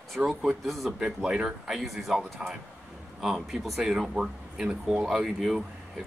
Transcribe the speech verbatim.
So real quick, this is a Bic lighter. I use these all the time. Um, people say they don't work in the cold. All you do, if